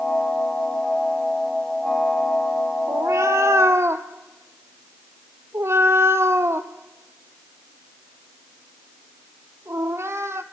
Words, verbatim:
(no speech)